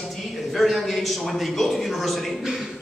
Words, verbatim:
at a very young age, so when they go to the university,